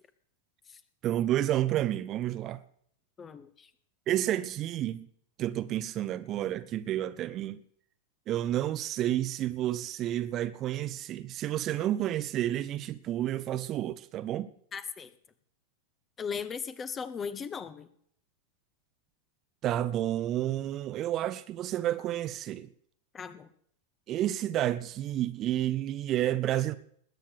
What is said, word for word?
Então, dois a um para mim. Vamos lá. Vamos. Esse aqui que eu tô pensando agora, que veio até mim, eu não sei se você vai conhecer. Se você não conhecer ele, a gente pula e eu faço outro, tá bom? Tá certo. Lembre-se que eu sou ruim de nome. Tá bom. Eu acho que você vai conhecer. Tá bom. Esse daqui, ele é brasileiro.